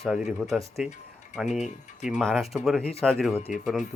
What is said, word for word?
साजरी होत असते आणि ती महाराष्ट्रभरही साजरी होते. परंतु